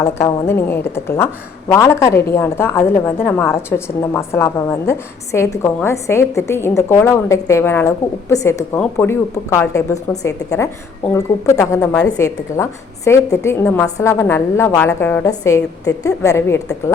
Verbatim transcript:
வாழைக்காய் வந்து நீங்கள் எடுத்துக்கலாம். வாழைக்காய் ரெடியானதா அதில் வந்து நம்ம அரைச்சி வச்சுருந்த மசாலாவை வந்து சேர்த்துக்கோங்க. சேர்த்துட்டு இந்த கோலா உருண்டைக்கு தேவையான அளவுக்கு உப்பு சேர்த்துக்கோங்க. பொடி உப்பு கால் டேபிள் ஸ்பூன் சேர்த்துக்கிறேன். உங்களுக்கு உப்பு தகுந்த மாதிரி சேர்த்துக்கலாம். சேர்த்துட்டு இந்த மசாலாவை நல்லா வாழைக்காயோட சேர்த்துட்டு விரவி எடுத்துக்கலாம்.